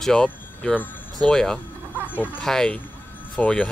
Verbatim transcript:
job, your employer will pay for your